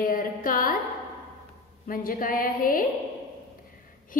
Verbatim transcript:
There car म्हणजे काय आहे?